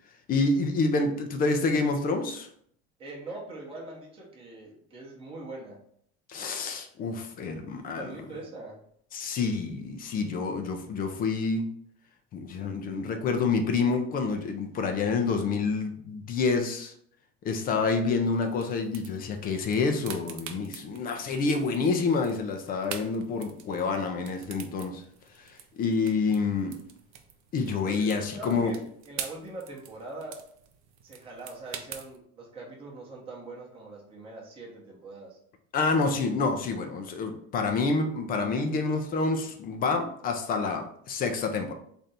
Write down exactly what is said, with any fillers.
¿Y, y, y ven- tú te viste Game of Thrones? Eh, no, pero igual me han dicho que, que es muy buena. Uf, ¿Tú te has visto hermano. esa? Sí, sí, yo, yo, yo fui, yo, yo recuerdo mi primo cuando yo- por allá en el dos mil diez estaba ahí viendo una cosa y yo decía, ¿qué es eso? Y es una serie buenísima y se la estaba viendo por Cuevana en ese entonces. Y, y yo veía así No, como, porque en la última temporada se jalaron, o sea, hicieron, los capítulos no son tan buenos como las primeras siete temporadas. ah, no, sí, no, sí, bueno, o sea, para mí, para mí Game of Thrones va hasta la sexta temporada.